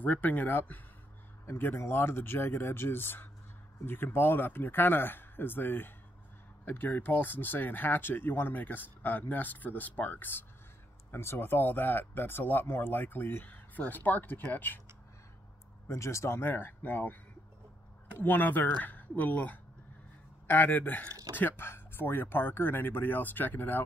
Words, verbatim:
ripping it up and getting a lot of the jagged edges, and you can ball it up, and you're kind of, as they at Gary Paulson saying, hatchet, you want to make a, a nest for the sparks. And so with all that, that's a lot more likely for a spark to catch than just on there. Now, one other little added tip for you, Parker, and anybody else checking it out.